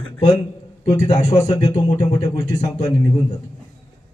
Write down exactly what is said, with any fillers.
पण तो तिथं आश्वासन देतो, मोठ्या मोठ्या गोष्टी सांगतो आणि निघून जातो.